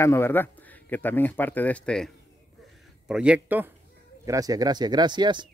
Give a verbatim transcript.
¿verdad? Que también es parte de este proyecto. Gracias, gracias, gracias.